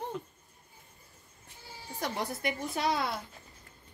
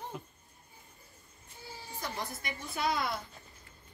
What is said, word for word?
Basta boses tayo pusa.